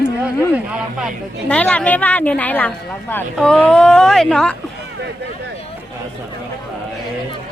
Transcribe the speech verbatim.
ไหนล่ะแม่บ้านอยู่ไหนล่ะโอ้ยเนาะ